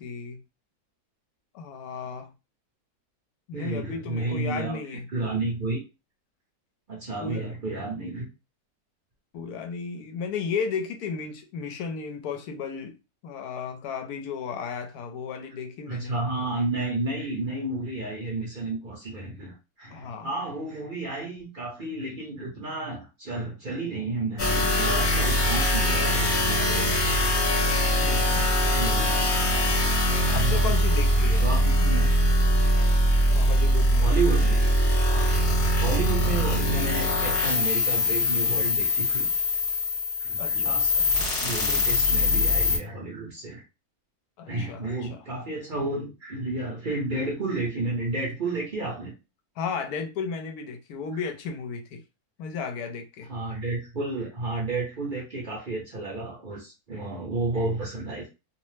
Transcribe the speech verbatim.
कि आ, नहीं, नहीं, अभी तो मेरे को नहीं याद दिया नहीं है। पुरानी कोई। अच्छा, कोई अभी आपको याद नहीं है। पुरानी, मैंने ये देखी थी मिशन इम्पॉसिबल का अभी जो आया था, वो वाली देखी मैंने। अच्छा, हाँ, नई नई नई मूवी आई है मिशन इम्पॉसिबल की। हाँ हाँ, वो मूवी आई काफी, लेकिन उतना चल चली नहीं है मूवी, थोड़ा सा खास नहीं लगा देखने के लिए। आपने कौन सी देखी है तो आप उसमें हॉलीवुड में? हॉलीवुड में, हाँ, हॉलीवुड में वो- मैंने captain America brave new world देखी थी अच्छा लास्ट, जो लेटेस्ट में भी आई है हॉलीवुड से। अच्छा वो अच्छा। काफी अच्छा वो लिया। फिर डेडपुल देखी मैंने। डेडपुल देखी आपने? हाँ, डेडपुल मैंने भी देखी, वो भी अच्छी मूवी थी। मजा आ गया देख के। हाँ, डेडपुल हाँ डेडपुल देख के काफी अच्छा लगा। उस वो वो बहुत पसंद आई।